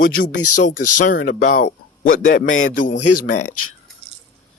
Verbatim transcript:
would you be so concerned about what that man do on his match?